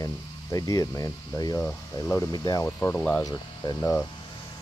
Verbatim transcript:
And they did, man. They uh they loaded me down with fertilizer, and uh